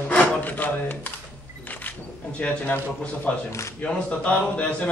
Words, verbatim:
foarte tare în ceea ce ne-am propus să facem. Ionuț Tătaru, de asemenea,